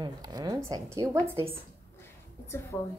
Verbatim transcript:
Mm-hmm. Thank you. What's this? It's a phone.